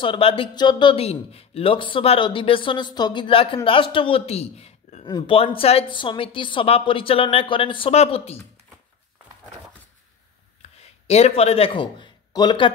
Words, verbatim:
সর্বাধিক চোদ্দ দিন। লোকসভার অধিবেশন স্থগিত রাখেন রাষ্ট্রপতি। পঞ্চায়েত সমিতি সভা পরিচালনা করেন সভাপতি। এরপরে দেখো কলকাতা